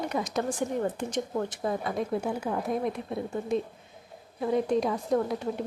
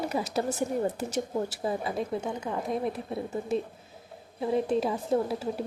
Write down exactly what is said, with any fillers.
ఇంకా అష్టమ శని వర్తించకపోవచ్చు కానీ అనేక విధాలుగా ఆదాయం అయితే పెరుగుతుంది. ఎవరైతే ఈ రాశిలో ఉన్నటువంటి